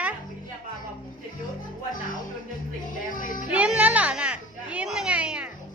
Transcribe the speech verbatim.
ยิ้มแล้วเหรอน่ะยิ้มยังไงอ่ะ